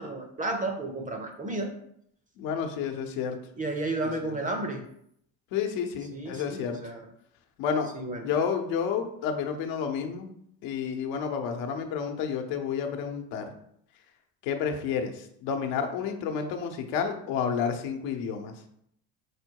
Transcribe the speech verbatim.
plata, puedo comprar más comida. Bueno, sí, eso es cierto. Y ahí ayudarme sí, con el hambre. Sí, sí, sí, sí eso sí, es cierto. O sea, bueno, sí, bueno, yo, yo también opino lo mismo. Y, y bueno, para pasar a mi pregunta, yo te voy a preguntar, ¿qué prefieres? ¿Dominar un instrumento musical o hablar cinco idiomas?